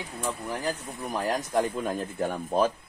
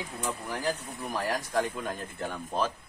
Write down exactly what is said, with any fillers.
Bunga-bunganya cukup lumayan sekalipun hanya di dalam pot.